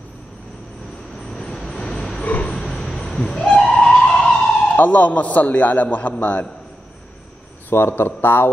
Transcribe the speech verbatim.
Allahumma salli ala Muhammad. Suara tertawa